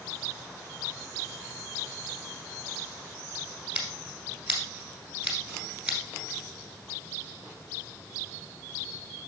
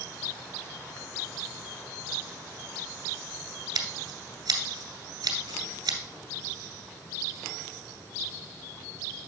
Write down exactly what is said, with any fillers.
(no speech)